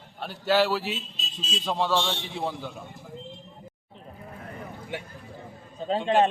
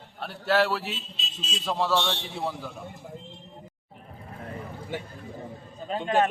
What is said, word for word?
आणि त्याऐवजी सुखी समाजाची जीवनजगा.